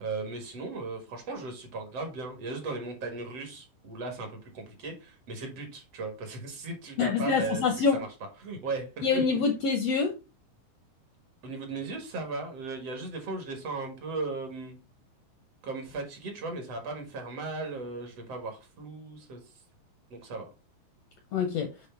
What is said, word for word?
Euh, mais sinon, euh, franchement, je supporte grave bien. Il y a juste dans les montagnes russes où là, c'est un peu plus compliqué, mais c'est le but, tu vois. Parce que si tu l'as C'est pas, la ben, c'est que ça sensation. marche pas. Ouais. Et au niveau de tes yeux, Au niveau de mes yeux, ça va. Euh, Il y a juste des fois où je les sens un peu euh, comme fatigué, tu vois, mais ça va pas me faire mal. Euh, je vais pas avoir flou. ça- Donc ça va. ok.